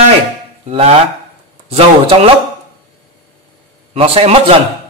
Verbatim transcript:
hai là dầu ở trong lốc nó sẽ mất dần.